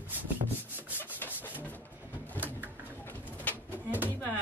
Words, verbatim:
Happy birthday.